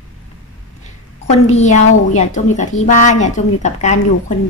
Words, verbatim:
คนเดียวอย่าจมอยู่กับที่บ้านอย่าจมอยู่กับการอยู่คน